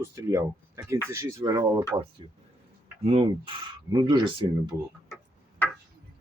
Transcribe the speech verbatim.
стріляв, а кінці шість вигравали партію. Ну, ну дуже сильно було.